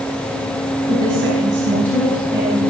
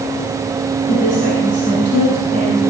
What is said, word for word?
The district was settled and